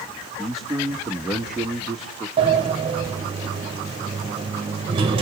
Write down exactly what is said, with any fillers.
Eastern Convention District.